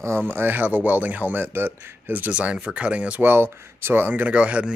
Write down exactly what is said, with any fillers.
Um, I have a welding helmet that is designed for cutting as well, so I'm going to go ahead and